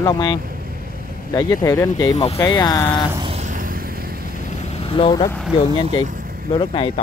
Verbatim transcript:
Long An để giới thiệu đến anh chị một cái uh, lô đất vườn nha anh chị. Lô đất này